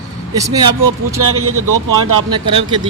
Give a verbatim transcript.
इसमें आपको पूछ रहा है कि ये जो दो पॉइंट आपने कर्व के